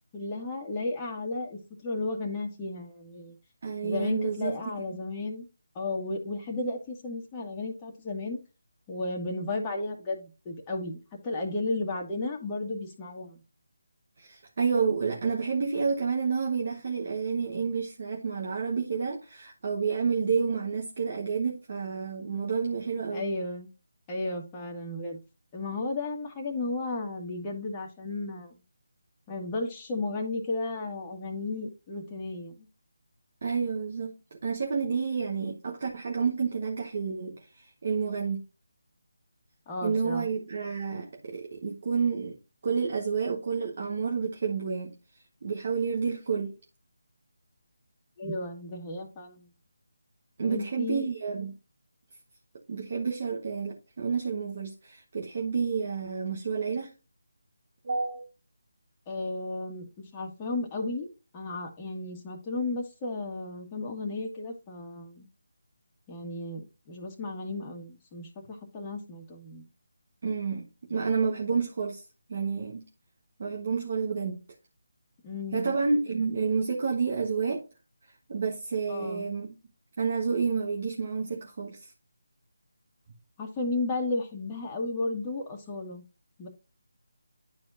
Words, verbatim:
كلها لايقة على الفترة اللي هو غناها فيها يعني. ايوه زمان كانت لايقة بالظبط كده. على زمان. اه و- ولحد دلوقتي لسه بنسمع الأغاني بتاعته زمان، وبنفايب عليها بجد قوي، حتى الأجيال اللي بعدنا برضو بيسمعوها. ايوه ولا- انا بحب فيه قوي كمان ان هو بيدخل الاغاني الانجليش ساعات مع العربي كده، او بيعمل ديو مع ناس كده اجانب، فالموضوع بيبقى حلو قوي. أيوه، أيوه فعلا بجد. ما هو ده أهم حاجة، إن هو بيجدد عشان ما يفضلش مغني كده أغانيه روتينية. ايوه بالظبط، انا شايفه ان دي يعني اكتر حاجه ممكن تنجح ال- المغني، اه ان هو بصراحة. يبقى يكون كل الاذواق وكل الاعمار بتحبه يعني، بيحاول يرضي الكل. أيوه دي حقيقة فعلا. طب انتي. بتحبي بتحبي شر... آه، لا احنا قلنا شرموفرز. بتحبي آه، مشروع العيله؟ آم، مش عارفاهم قوي انا، ع- يعني سمعت لهم بس آه، كام اغنيه كده، ف يعني مش بسمع اغانيهم قوي، بس مش فاكره حتى اللي انا سمعتهم. امم لا انا ما بحبهمش خالص يعني، ما بحبهمش خالص بجد. هي امم. طبعا الموسيقى دي اذواق، بس اه. آه، انا ذوقي ما بيجيش معاهم سكه خالص. عارفه مين بقى اللي بحبها قوي برضو؟ اصاله. ب-